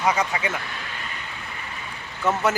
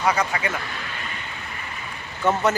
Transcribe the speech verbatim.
ফাঁকা থাকে না। কোম্পানি